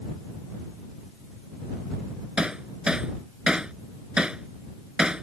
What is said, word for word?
(no speech)